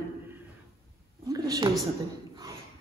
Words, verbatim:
I'm going to show you something.